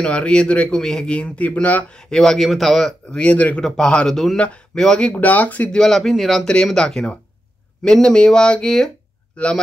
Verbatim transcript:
රියදුරෙකු මෙහෙ ගිහින් තිබුණා. ඒ වගේම තව රියදුරෙකුට පහර දුන්නා. මේ වගේ ගොඩාක් සිද්ධිවල අපි නිරන්තරයෙන්ම දකිනවා. මෙන්න මේ වාගේ ළමයි